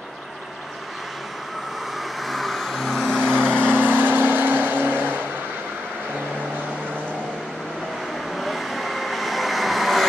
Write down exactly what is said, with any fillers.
(no speech)